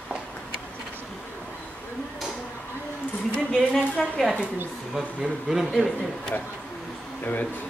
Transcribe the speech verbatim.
Bizim geleneksel kıyafetimiz. Bak böyle böyle mi? Evet, evet. Evet.